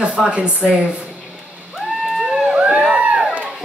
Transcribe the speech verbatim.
A fucking slave.